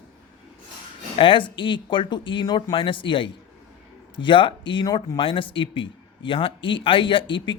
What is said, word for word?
As E equal to E note minus ई आई या ई note minus E P. यहाँ ई आई या E P